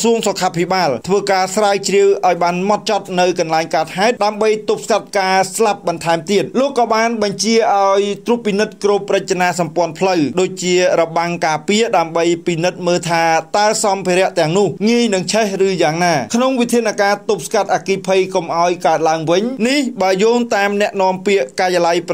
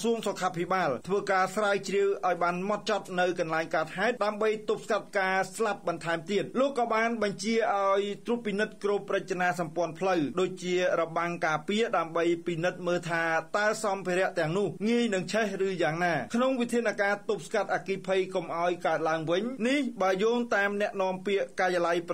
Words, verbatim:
xuôngสคาพิบาลทว่าการสลายเชื่อไอบันมอดจดในกันลายการให้ตามใบตุบสัตการสลับบันทามเตียนลูกกบาลบัญชีไอทรุปินัดกรบประจนาสัมปอนพลอยโดยเชียระบังกาเปียตามใบปินัดเมื่อทาตาซอมเพระแต่งนู่งี้หนังใช้หรืออย่างน่าขนมวิทยาการตุบสกัดอากิภัยกลมอ้อยการลางเว้นนี้บายโยนตามแนะนำเปียกายไล